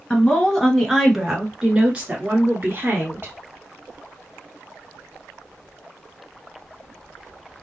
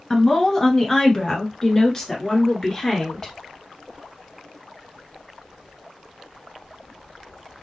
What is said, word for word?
A mole on the eyebrow denotes that one will be hanged.